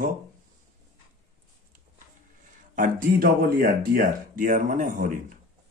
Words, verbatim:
আর D double ইয়ার deer deer মানে হরিণ